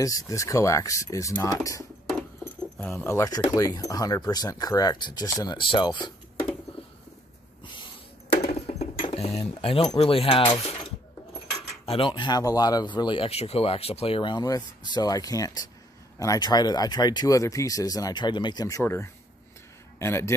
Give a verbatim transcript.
This, this coax is not um, electrically one hundred percent correct just in itself. And I don't really have, I don't have a lot of really extra coax to play around with, so I can't, and I tried it, I tried two other pieces and I tried to make them shorter, and it didn't.